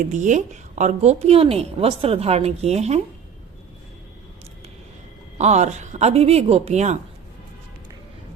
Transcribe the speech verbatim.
दिए और गोपियों ने वस्त्र धारण किए हैं और अभी भी गोपियां